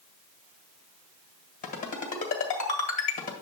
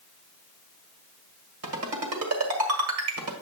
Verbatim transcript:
(no speech)